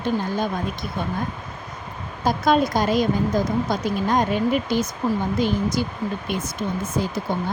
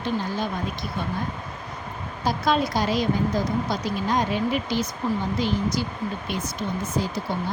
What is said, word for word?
நல்லா வதக்கிக்கோங்க. தக்காளி கரையை வெந்ததும் பார்த்திங்கன்னா ரெண்டு டீஸ்பூன் வந்து இஞ்சி பூண்டு பேஸ்ட்டு வந்து சேர்த்துக்கோங்க.